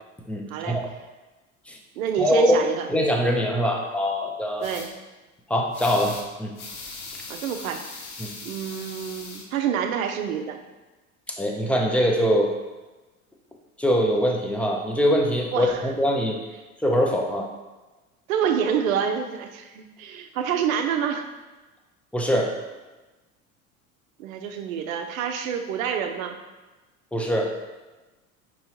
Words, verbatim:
嗯，好嘞。那你先想一个。我先想人名是吧？好的。对。好，想好了。嗯。啊，这么快？嗯。嗯，他是男的还是女的？哎，你看你这个就就有问题哈，你这个问题我只让你是或者否哈。这么严格？好，他是男的吗？不是。那他就是女的，她是古代人吗？不是。